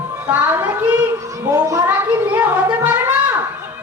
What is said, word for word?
তাহলে কি বৌমারা কি মেয়ে হতে পারে না?